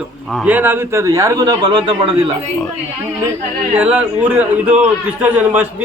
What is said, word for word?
ಏನಾಗುತ್ತೆ ಅದು ಯಾರಿಗೂ ನಾವು ಬಲವಂತ ಮಾಡೋದಿಲ್ಲ. ಎಲ್ಲ ಊರಿನ ಇದು ಕೃಷ್ಣ ಜನ್ಮಾಷ್ಟಮಿ